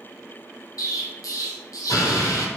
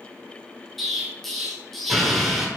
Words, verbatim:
(no speech)